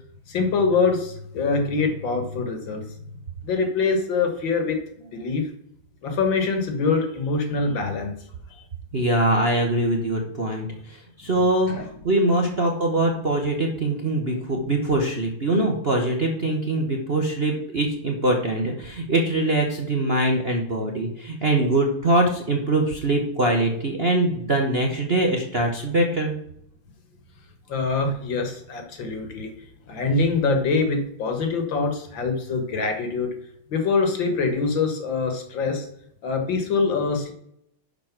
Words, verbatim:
Simple words uh, create powerful results. They replace uh, fear with belief. Affirmations build emotional balance. Yeah, I agree with your point. So we must talk about positive thinking before, before sleep. You know, positive thinking before sleep is important. It relaxes the mind and body, and good thoughts improve sleep quality, and the next day starts better. Uh, yes, absolutely. Ending the day with positive thoughts helps uh, gratitude. Before sleep reduces uh, stress. Uh, peaceful uh,